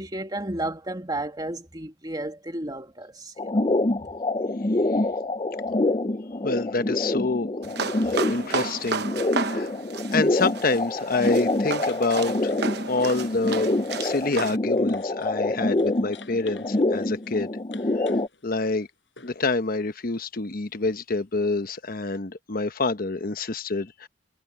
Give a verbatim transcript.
appreciate and love them back as deeply as they loved us. Yeah. Well, that is so interesting. And sometimes I think about all the silly arguments I had with my parents as a kid, like the time I refused to eat vegetables and my father insisted